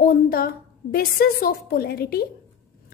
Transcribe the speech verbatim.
on the basis of polarity.